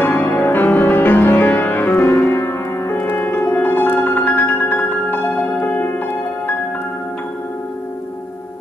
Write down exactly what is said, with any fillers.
(no speech)